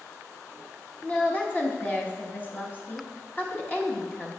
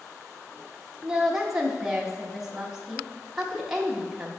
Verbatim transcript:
Now that's unfair, said Veslovsky. How could anything come